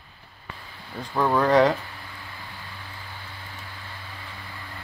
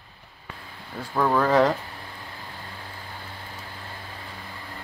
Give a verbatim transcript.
There's where we're at.